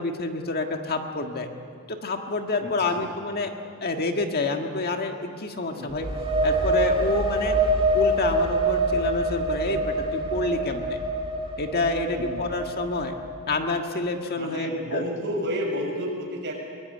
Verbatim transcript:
পিঠের ভিতরে একটা থাপ্পড় দেয়। তো থাপ্পড় দেওয়ার পর আমি একটু মানে অ্যা রেগে যাই। আমি কই, "আরে কি সমস্যা ভাই?" এরপরে ও মানে উল্টা আমার উপর চিল্লানো শুরু করে, "এই বেটা তুই পড়লি কেমনে? এটা এটা কি পড়ার সময়? আমার সিলেকশন মানে হয়ে" বন্ধু হয়ে বন্ধুর প্রতি যে এক